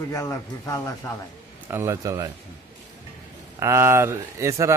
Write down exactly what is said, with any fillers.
আল্লাহ চালায়। আর এছাড়া